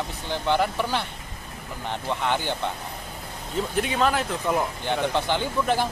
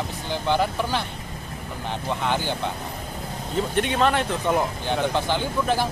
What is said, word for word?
Habis Lebaran pernah, pernah dua hari apa? Jadi gimana itu kalau ya pas libur dagang